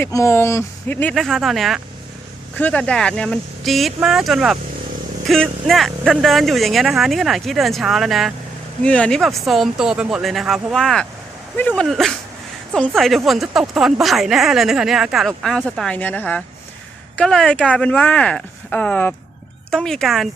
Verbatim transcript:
สิบโมงนิดๆนะคะตอนเนี้ยคือแต่แดดเนี่ยมันจี๊ดมากจนแบบคือเนี่ยเดินเดินอยู่อย่างเงี้ยนะคะนี่ขนาดกี้เดินเช้าแล้วนะเหงื่อนี่แบบโซมตัวไปหมดเลยนะคะเพราะว่าไม่รู้มันสงสัยเดี๋ยวฝนจะตกตอนบ่ายแน่เลยนะคะเนี่ยอากาศอบอ้าวสไตล์เนี้ยนะคะก็เลยกลายเป็นว่าเอ่อต้องมีการ